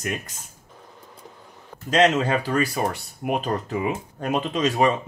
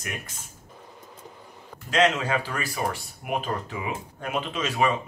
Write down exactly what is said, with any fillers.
six. Then we have the resource motor two, and motor two is where